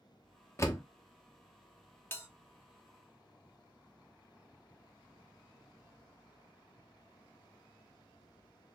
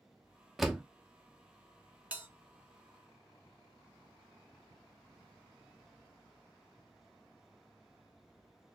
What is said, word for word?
(no speech)